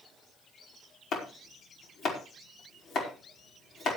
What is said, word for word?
(no speech)